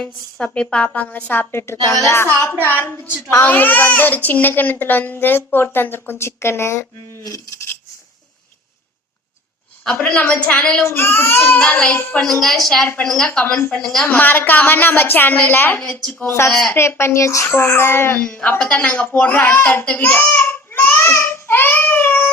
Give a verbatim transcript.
அப்படியே பாப்பாங்களா சாப்பிட்டுட்டு இருக்காங்க. சாப்பிட ஆரம்பிச்சுட்டோம். அவங்களுக்கு வந்து ஒரு சின்ன கிணத்துல வந்து போட்டு தந்திருக்கோம் சிக்கனு. அப்புறம் நம்ம சேனல்ல உங்களுக்கு பிடிச்சிருந்தா லைக் பண்ணுங்க, ஷேர் பண்ணுங்க, கமெண்ட் பண்ணுங்க. மறக்காம நம்ம சேனல்ல வச்சுக்கோங்க, சப்ஸ்கிரைப் பண்ணி வச்சுக்கோங்க. அப்பதான் நாங்க போடுற அடுத்த அடுத்த வீடியோ